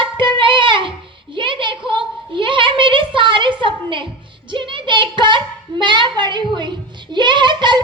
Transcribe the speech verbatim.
कर रहे हैं। ये देखो, ये है मेरे सारे सपने जिन्हें देखकर मैं बड़ी हुई। ये है कल